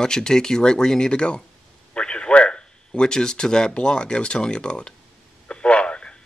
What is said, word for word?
It should take you right where you need to go. Which is where? Which is to that blog I was telling you about.